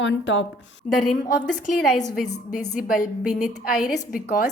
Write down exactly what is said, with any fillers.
on top. The rim of the sclera is vis- visible beneath iris because